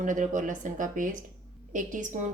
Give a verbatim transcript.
अदरक और लहसुन का पेस्ट, एक टीस्पून